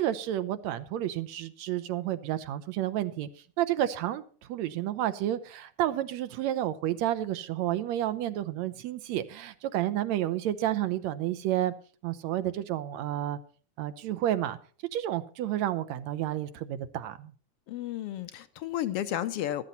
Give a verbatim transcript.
这个是我短途旅行之之中会比较常出现的问题。那这个长途旅行的话，其实大部分就是出现在我回家这个时候啊，因为要面对很多的亲戚，就感觉难免有一些家长里短的一些，呃，所谓的这种，呃，呃，聚会嘛，就这种就会让我感到压力特别的大。嗯，通过你的讲解